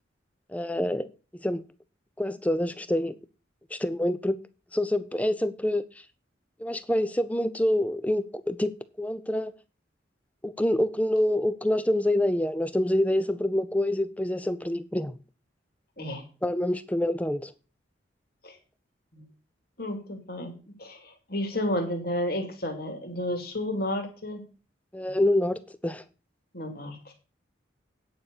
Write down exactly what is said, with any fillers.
Uh, e sempre, quase todas gostei, gostei muito, porque são sempre, é sempre, eu acho que vai sempre muito em- tipo contra o que, o que, no- o que nós temos a ideia. Nós temos a ideia sempre de uma coisa e depois é sempre diferente. É, Nós vamos experimentando. muito bem. Vives aonde? Na- Em que zona? Do sul, norte? Uh, no norte, No norte.